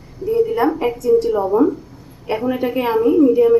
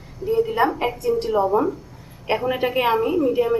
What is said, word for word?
দিয়ে দিলাম এক চিমটি লবণ। এখন এটাকে আমি মিডিয়ামে